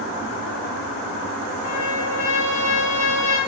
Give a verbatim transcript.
(no speech)